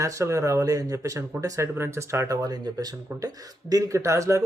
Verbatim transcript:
న్యాచురల్గా రావాలి అని చెప్పేసి అనుకుంటే, సైడ్ బ్రాంచెస్ స్టార్ట్ అవ్వాలి అని చెప్పేసి అనుకుంటే దీనికి టాజ్ లాగా